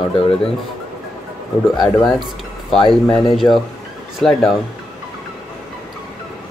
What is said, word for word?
out everything. Go to advanced file manager, slide down,